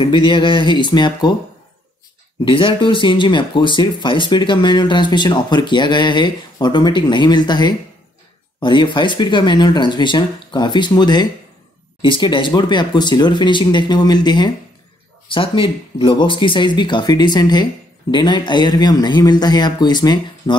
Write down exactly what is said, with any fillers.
भी दिया गया है। इसमें आपको डिजायर टूर सीएनजी में आपको सिर्फ फाइव स्पीड का मैनुअल ट्रांसमिशन ऑफर किया गया है, ऑटोमेटिक नहीं मिलता है। और ये फाइव स्पीड का मैनुअल ट्रांसमिशन काफी स्मूथ है। इसके डैशबोर्ड पे आपको सिल्वर फिनिशिंग देखने को मिलती है। साथ में ग्लोबॉक्स की साइज भी काफी डिसेंट है। Day night I R V M नहीं मिलता है आपको इसमें।